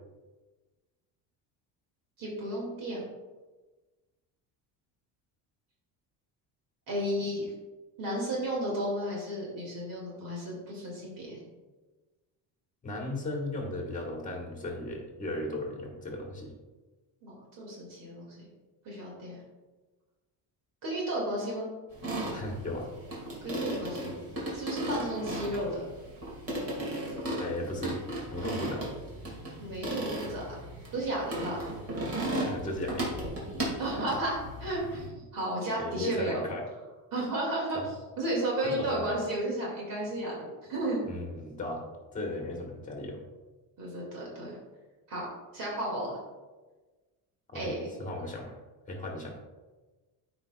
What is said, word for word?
也不用电。A 男生用的多吗？还是女生用的多？还是不分性别？男生用的比较多，但女生也越来越多人用这个东西。哦，这么神奇的东西，不需要电，跟运动有关系吗？有啊，跟运动有关系，是不是放松肌肉的？哎，不是，没那么复杂，没那么复杂，不是哑铃吧？就是哑铃。好，我家的确没有。不是你说跟运动有关系，我就想应该是哑铃。嗯，对啊，这也没什么家里有。对对对对，好，现在换我了。好，哎，是换我想吗？哎，换你想。